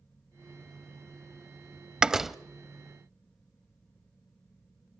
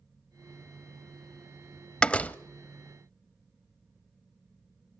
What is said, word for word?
(no speech)